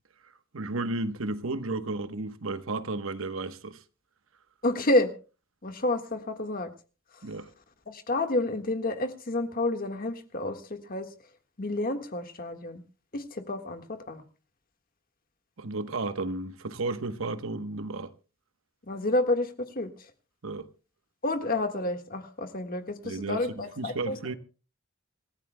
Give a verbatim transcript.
Und ich hole den Telefonjoker und rufe meinen Vater an, weil der weiß das. Okay, mal schauen, was der Vater sagt. Ja. Das Stadion, in dem der F C Sankt Pauli seine Heimspiele austrägt, heißt Millerntor-Stadion. Ich tippe auf Antwort A. Antwort A, dann vertraue ich meinem Vater und nimm A. Mal sehen, ob er dich betrügt. Ja. Und er hatte recht. Ach, was ein Glück. Jetzt bist nee, du dadurch bei zwei.